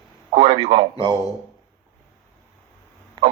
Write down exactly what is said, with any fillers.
ကိုယ်ရပြီကောနော်